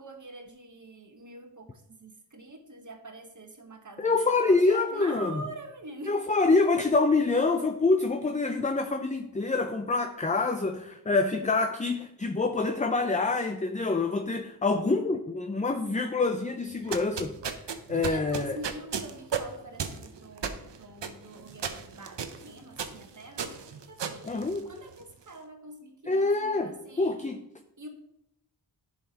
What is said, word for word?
blogueira de mil e poucos inscritos e aparecesse uma casa... Eu faria, mano. Hora, eu faria, vai te dar um milhão. Eu falei, putz, eu vou poder ajudar minha família inteira, comprar uma casa, é, ficar aqui de boa, poder trabalhar, entendeu? Eu vou ter algum, uma vírgulazinha de segurança. É... Uhum. Quando é que esse cara vai conseguir? É, porque...